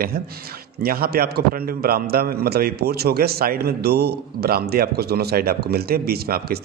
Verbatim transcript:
हैं। यहाँ पे आपको फ्रंट में बरामदा मतलब ये पोर्च हो गया, साइड में दो बरामदे आपको दोनों साइड आपको मिलते हैं, बीच में आपके